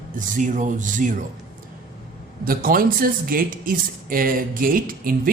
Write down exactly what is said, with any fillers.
zero zero. The coins's gate is a gate in which